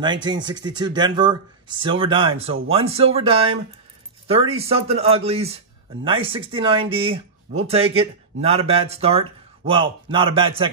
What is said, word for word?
nineteen sixty-two Denver silver dime. So one silver dime, thirty something uglies, a nice sixty-nine D. We'll take it. Not a bad start. Well, not a bad second.